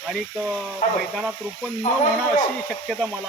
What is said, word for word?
आणि मैदानात रोपण न होणार अशी शक्यता मला